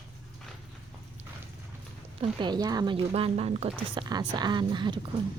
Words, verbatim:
ตั้งแต่ย่ามาอยู่บ้านบ้านก็จะสะอาดสะอ้านนะคะทุกคน